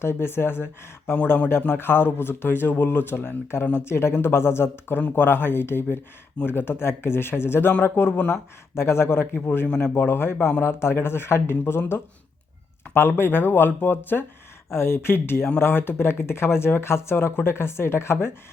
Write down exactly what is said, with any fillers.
তাই বেঁচে আছে বা মোটামুটি আপনার খাওয়ার উপযুক্ত হয়েছেও বললেও চলেন, কারণ হচ্ছে এটা কিন্তু বাজারজাতকরণ করা হয় এই টাইপের মুরগি, অর্থাৎ এক কেজির সাইজে। যেহেতু আমরা করবো না, দেখা যাক ওরা কী পরিমাণে বড় হয়, বা আমরা টার্গেট আছে ষাট দিন পর্যন্ত পালবো। এইভাবে অল্প হচ্ছে এই ফিড দিয়ে আমরা হয়তো প্রাকৃতিক খাবার যেভাবে খাচ্ছে ওরা খুঁটে খাচ্ছে এটা খাবে,